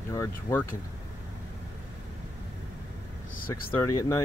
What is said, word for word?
Yard's working. six thirty at night.